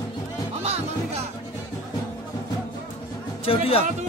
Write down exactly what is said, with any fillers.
शेवटी